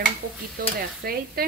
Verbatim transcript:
Un poquito de aceite.